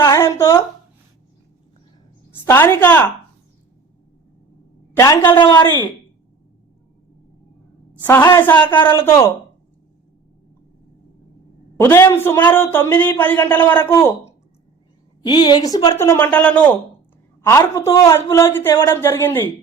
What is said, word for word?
సహాయంతో స్థానిక ట్యాంకర్ల వారి సహాయ సహకారాలతో ఉదయం సుమారు తొమ్మిది పది గంటల వరకు ఈ ఎగిసిపడుతున్న మంటలను ఆర్పుతూ అదుపులోకి తేవడం జరిగింది.